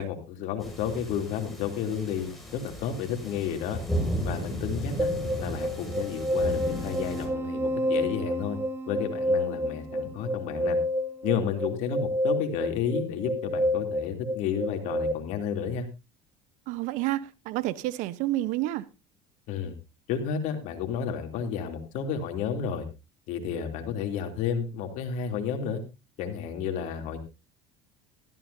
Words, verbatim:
một có một số cái phương pháp, một số cái hướng đi rất là tốt để thích nghi rồi đó. Và mình tin chắc á, là bạn cũng sẽ vượt qua được cái sai giai đoạn này một cách dễ dàng thôi, với cái bản năng làm mẹ sẵn có trong bạn nè. Nhưng mà mình cũng sẽ có một số cái gợi ý để giúp cho bạn có thể thích nghi với vai trò này còn nhanh hơn nữa nha. Ờ, vậy ha? Bạn có thể chia sẻ giúp mình với nhá. Ừm, trước hết á, bạn cũng nói là bạn có vào một số cái hội nhóm rồi, vậy thì, à, bạn có thể vào thêm một cái hai hội nhóm nữa, chẳng hạn như là hội